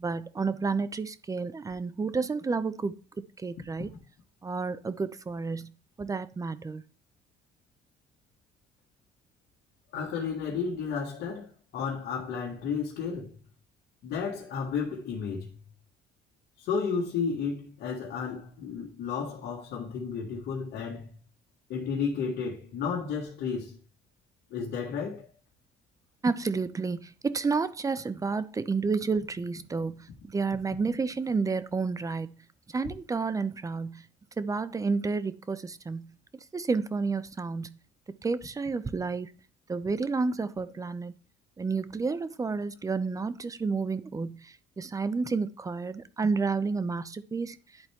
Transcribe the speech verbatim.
but on a planetary scale. And who doesn't love a good, good cake, right? Or a good forest, for that matter. A culinary disaster on a planetary scale. That's a vivid image. So you see it as a loss of something beautiful and intricate, not just trees. Is that right? Absolutely. It's not just about the individual trees, though. They are magnificent in their own right, standing tall and proud. It's about the entire ecosystem. It's the symphony of sounds, the tapestry of life, the very lungs of our planet. When you clear a forest, you're not just removing wood, you're silencing a chord, unraveling a masterpiece.